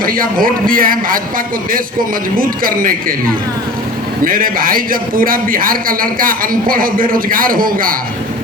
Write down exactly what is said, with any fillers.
भैया वोट दिए हैं भाजपा को, देश को मजबूत करने के लिए। मेरे भाई, जब पूरा बिहार का लड़का अनपढ़ और बेरोजगार होगा